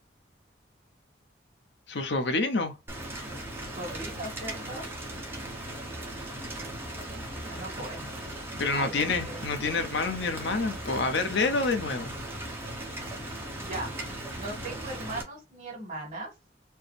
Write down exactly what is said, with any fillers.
¿Su sobrino? Sobrino, ¿cierto? No puedo. Pero no tiene, no tiene hermanos ni hermanas. Pues, a ver, léelo de nuevo. Ya. No tengo hermanos ni hermanas.